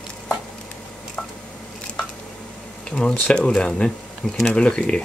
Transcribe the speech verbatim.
Come on, settle down then. We can have a look at you.